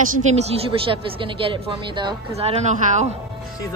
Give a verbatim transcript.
Fashion famous YouTuber chef is gonna get it for me though, because I don't know how.